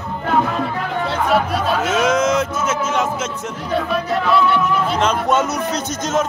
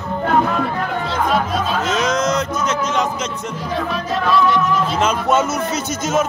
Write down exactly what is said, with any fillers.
eh ci de Djilass Ngathie Sène final poids lourd fii ci Djilor